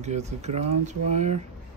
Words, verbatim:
Get the ground wire.